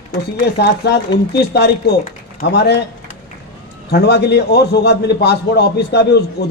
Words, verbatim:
उसी के साथ साथ उनतीस तारीख को हमारे खंडवा के लिए और सौगात मिली पासपोर्ट ऑफिस का भी उस